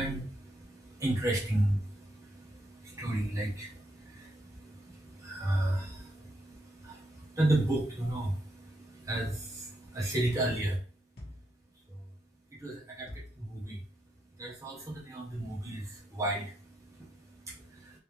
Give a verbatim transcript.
An interesting story, like uh, that the book, you know, as I said it earlier. So it was adapted to movie. There's also the name of the movie is Wild.